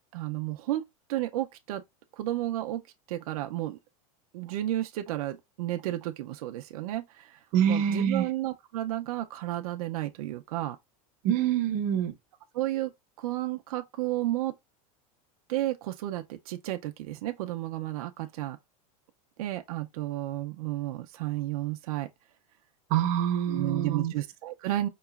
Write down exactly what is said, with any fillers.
あの、もうほんとに起きた子供が起きてから、もう授乳してたら寝てる時もそうですよね。えもう自え。分の体が体でないというかうーん。なんかそういう感覚を持って子育てちっちゃい時ですね、子供がまだ赤ちゃんで、あともうさんよんさい。あうーん、でもあ。じゅっさいくらい